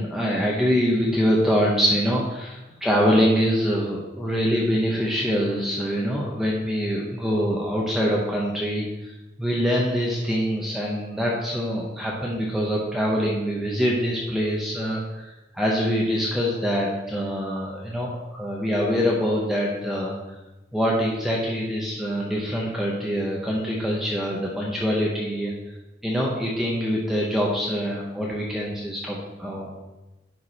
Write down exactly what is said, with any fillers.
I agree with your thoughts. You know, traveling is uh, really beneficial. So, you know, when we go outside of country, we learn these things, and that's uh, happen because of traveling. We visit this place, uh, as we discussed that, uh, you know, uh, we are aware about that. Uh, what exactly this uh, different country, uh, country culture, the punctuality, you know, eating with the jobs, uh, what we can say, stop. Uh,